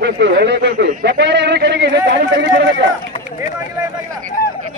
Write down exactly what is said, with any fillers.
ಎರಡನೇ ಸಪಾರ ಕಡೆಗೆ ಗಾಳಿ ತೆಗೆದುಕೊಳ್ಳಬೇಕ